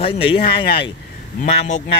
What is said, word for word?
Phải nghỉ hai ngày mà một ngày